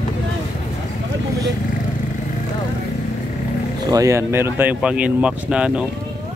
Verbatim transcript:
So ayan, meron tayong pang Inmax na ano,